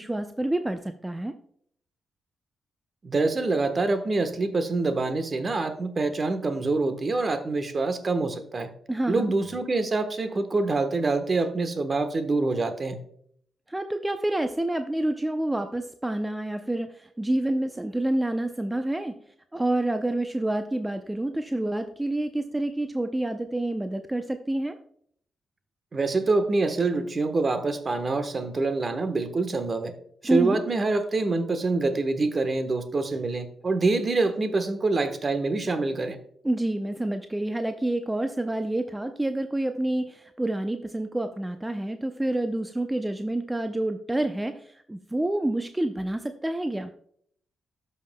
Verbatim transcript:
विश्वास पर भी पड़ सकता है? दरअसल लगातार अपनी असली पसंद दबाने से ना आत्म पहचान कमजोर होती है और आत्मविश्वास कम हो सकता है। हाँ, लोग हाँ। दूसरों के हिसाब से खुद को ढालते ढालते अपने स्वभाव से दूर हो जाते हैं। हाँ, तो क्या फिर ऐसे में अपनी रुचियों को वापस पाना या फिर जीवन में संतुलन लाना संभव है? और अगर मैं शुरुआत की बात करूँ, तो शुरुआत के लिए किस तरह की छोटी आदतें मदद कर सकती हैं? वैसे तो अपनी असल रुचियों को वापस पाना और संतुलन लाना बिल्कुल संभव है। हुँ, शुरुआत हुँ। में हर हफ्ते मनपसंद गतिविधि करें, दोस्तों से मिलें और धीरे धीरे अपनी पसंद को लाइफस्टाइल में भी शामिल करें। जी, मैं समझ गई। हालाँकि एक और सवाल ये था कि अगर कोई अपनी पुरानी पसंद को अपनाता है, तो फिर दूसरों के जजमेंट का जो डर है, वो मुश्किल बना सकता है क्या?